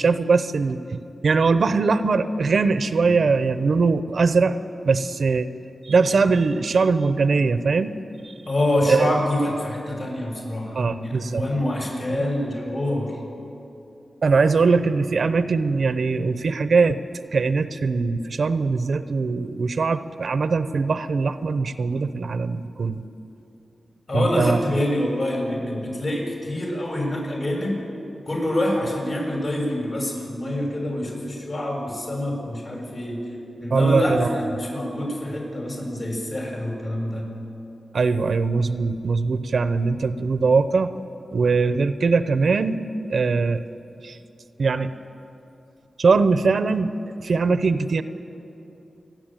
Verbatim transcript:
شافوا بس ال... يعني هو البحر الأحمر غامق شوية، يعني لونه أزرق، بس ده بسبب الشعب المرجانية، فاهم؟ اه الشعب دي كانت في حتة تانية بصراحة، اه يعني بالظبط. ألوان وأشكال أوفر. أنا عايز أقول لك إن في أماكن يعني، وفي حاجات كائنات في ال- في شرم بالذات، و- وشعب عامة في البحر الأحمر مش موجودة في العالم كله. اه أنا أنت خدت بالي والله، إن بتلاقي كتير قوي هناك أجانب كله رايح عشان يعمل دايفنج بس في المية كده، ويشوف الشعاب والسمك ومش عارف ايه. إنما الله لأ، ينور. مش موجود في حتة مثلا زي الساحل والكلام ده. ايوه ايوه مظبوط مظبوط فعلا اللي انت بتقوله ده واقع. وغير كده كمان آه يعني شرم فعلا في اماكن كتير